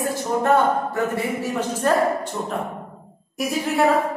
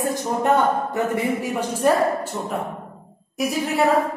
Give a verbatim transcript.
से छोटा, प्रतिबिंब भी वस्तु से छोटा। इजी ट्रिक है ना।